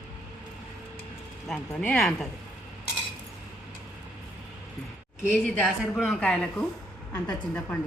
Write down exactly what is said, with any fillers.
దాంతోనే అంతది. కేజీ దాసరి బుడంకాయలకు అంత చింతపండు